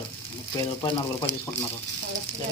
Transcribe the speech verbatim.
ముప్పై ఐదు రూపాయలు నలభై రూపాయలు తీసుకుంటున్నారు.